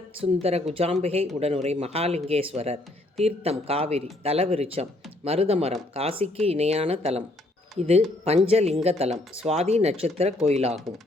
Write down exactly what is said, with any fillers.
சுந்தர குஜாம்பிகை உடனுரை மகாலிங்கேஸ்வரர், தீர்த்தம் காவிரி, தலவிருச்சம் மருதமரம், காசிக்கு இணையான தலம். இது பஞ்சலிங்க தலம், சுவாதி நட்சத்திர கோயிலாகும்.